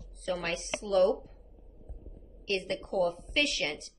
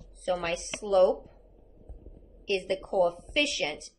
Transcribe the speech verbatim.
So my slope is the coefficient